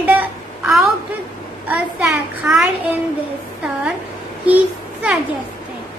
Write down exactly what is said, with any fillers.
out a sack hide in this, sir, he suggested.